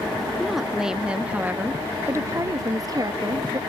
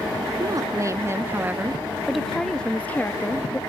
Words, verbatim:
Do not blame him, however, for departing from his character